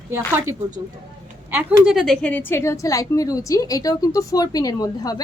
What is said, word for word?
Forty পর্যন্ত। এখন যেটা দেখে দিচ্ছে এটা হচ্ছে লাইক মি রুচি, এটাও কিন্তু ফোর পিনের মধ্যে হবে।